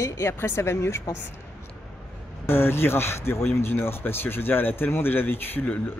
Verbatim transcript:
et après ça va mieux, je pense. Euh, Lyra des Royaumes du Nord, parce que je veux dire, elle a tellement déjà vécu le, le,